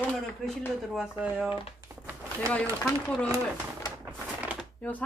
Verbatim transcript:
오늘은 거실로 들어왔어요. 제가 요 상토를 요